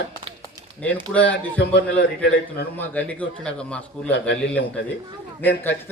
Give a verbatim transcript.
నేను కూడా డిసెంబర్ నెల రిటైర్ అవుతున్నాను. మా గల్లీకి వచ్చినాక మా స్కూల్లో గల్లీలో ఉంటుంది. నేను ఖచ్చితంగా